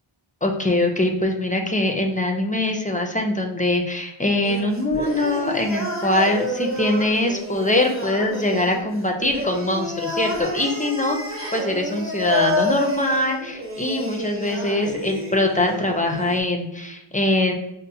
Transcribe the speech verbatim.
Ok, ok, pues mira que el anime se basa en donde eh, en un mundo en el cual si tienes poder puedes llegar a combatir con monstruos, ¿cierto? Y si no, pues eres un ciudadano normal y muchas veces el prota trabaja en,